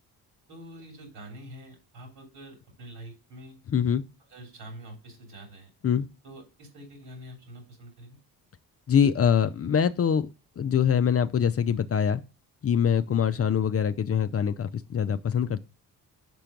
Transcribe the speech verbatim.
तो ये जो गाने हैं, आप अगर अपने लाइफ में हुँ, हुँ। अगर शाम में ऑफ़िस से जा रहे हैं, हुँ। तो किस तरीके के गाने आप सुनना पसंद करेंगे? जी अ, मैं तो जो है मैंने आपको जैसा कि बताया कि मैं कुमार शानू वगैरह के जो हैं गाने काफ़ी ज़्यादा पसंद कर